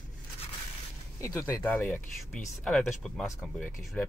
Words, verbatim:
I tutaj dalej jakiś wpis, ale też pod maską był jakiś wlep.